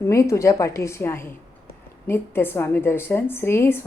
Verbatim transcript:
मी तुझ्या पाठीशी आहे. नित्य स्वामी दर्शन श्री